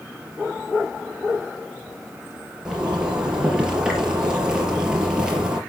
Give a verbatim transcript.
(no speech)